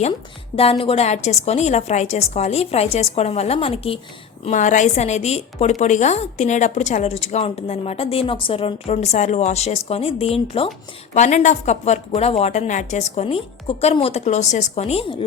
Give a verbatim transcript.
దాన్ని కూడా యాడ్ చేసుకొని ఇలా ఫ్రై చేసుకోవాలి. ఫ్రై చేసుకోవడం వల్ల మనకి రైస్ అనేది పొడి పొడిగా తినేటప్పుడు చాలా రుచిగా ఉంటుందన్నమాట. దీన్ని ఒకసారి రెండు రెండు సార్లు వాష్ చేసుకొని దీంట్లో వన్ అండ్ హాఫ్ కప్ వరకు కూడా వాటర్ని యాడ్ చేసుకొని కుక్కర్ మూత క్లోజ్ చేసుకొని